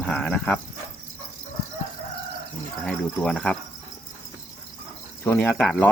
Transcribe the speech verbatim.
หานะครับนี่จะให้ดูตัวนะครับช่วงนี้อากาศร้อน